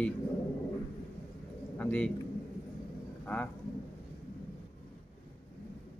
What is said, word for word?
Làm gì? Hả?